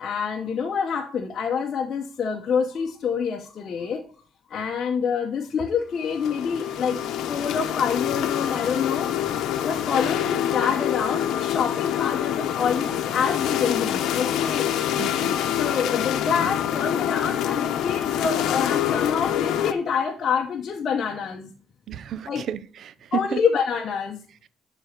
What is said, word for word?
And you know what happened? I was at this uh, grocery store yesterday, and uh, this little kid, maybe like four or five years old, I don't know, was following his dad around. His shopping cart was almost as big as him. Okay, so uh, the dad turned around, and the kid uh, had somehow filled the entire cart with just bananas, like Okay. only bananas.